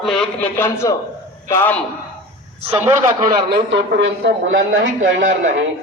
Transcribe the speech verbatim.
एकमेकांचं काम समोर दाखवणार नाही तोपर्यंत मुलांनाही कळणार नाही